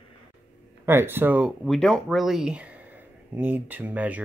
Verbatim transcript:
Alright, so we don't really need to measure